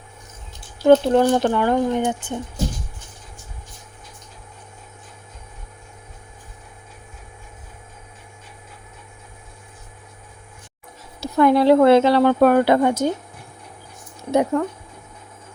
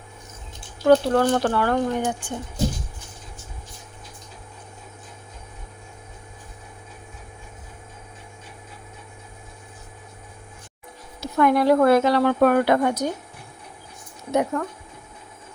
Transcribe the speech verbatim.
পুরো তুলোর মতো নরম হয়ে যাচ্ছে। ফাইনালি হয়ে গেল আমার পরোটা ভাজি। দেখো